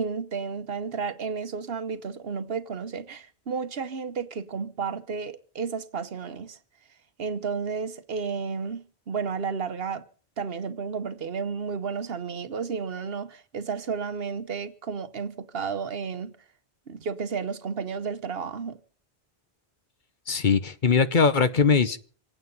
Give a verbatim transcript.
intenta entrar en esos ámbitos, uno puede conocer mucha gente que comparte esas pasiones. Entonces, em, bueno, a la larga también se pueden convertir en muy buenos amigos y uno no estar solamente como enfocado en, yo qué sé, los compañeros del trabajo. Sí, y mira que ahora que me dice,